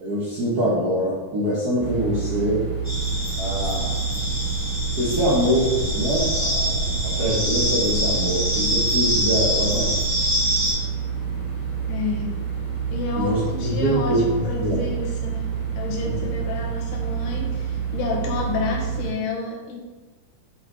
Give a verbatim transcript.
Eu sinto agora, conversando com você, a, esse amor, né? A, a presença desse amor, isso eu quis dizer agora. É, e é um dia ótimo para dizer isso, né? É o dia de celebrar a nossa mãe, e então abrace ela.